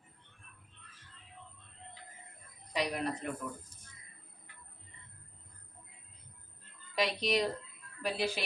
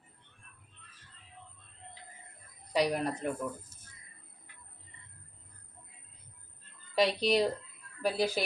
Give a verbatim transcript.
കൈവെണ്ണത്തിലോട്ട് കൊടുക്കും. കൈക്ക് വലിയ ഷേപ്പ്